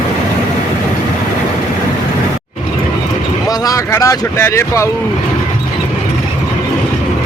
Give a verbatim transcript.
ਮਸਾਂ ਖੜਾ ਛੁੱਟਿਆ ਜੇ ਪਾਊ।